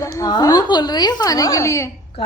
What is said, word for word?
मुंह खोल रही है खाने के लिए।